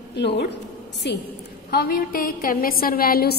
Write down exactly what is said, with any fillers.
load C. How you take M S R value